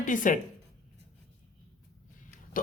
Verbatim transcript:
T set, तो